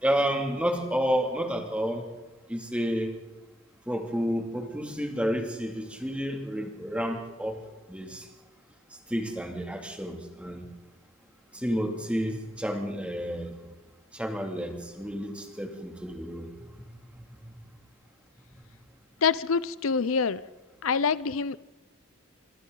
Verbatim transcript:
Um, not all, not at all. It's a propul- propulsive directive. It really re- ramp up the s- stakes and the actions, and Timothy Cham- uh, Chalamet really stepped into the role. That's good to hear. I liked him